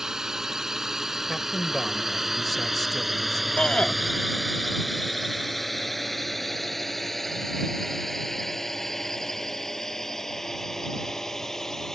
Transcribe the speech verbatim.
Captain Baumgarten sat still in his chair.